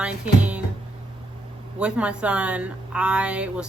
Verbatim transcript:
nineteen with my son. I was